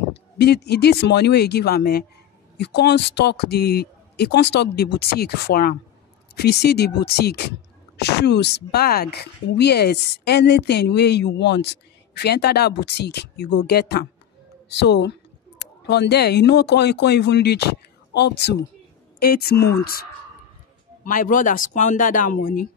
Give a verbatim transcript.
this money wey you give am, eh, you can't stock the you can't stock the boutique for him. If you see the boutique, shoes, bag, wears, anything where you want, if you enter that boutique, you go get them. So from there, you know, you can't even reach up to eight months. My brother squandered that money.